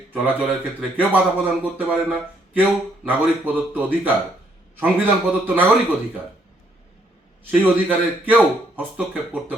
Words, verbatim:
চলাচলের ক্ষেত্রে কেউ বাধা প্রদান করতে পারে না, কেউ নাগরিক প্রদত্ত অধিকার, সংবিধান প্রদত্ত নাগরিক অধিকার, সেই অধিকারে কেউ হস্তক্ষেপ করতে